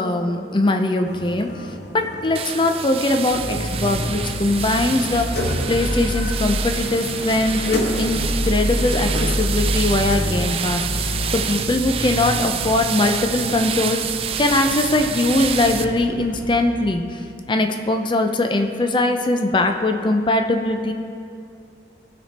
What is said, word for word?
um, money, okay. But let's not forget about Xbox, which combines the PlayStation's competitive strength with incredible accessibility via Game Pass. So people who cannot afford multiple consoles can access a huge library instantly. And Xbox also emphasizes backward compatibility,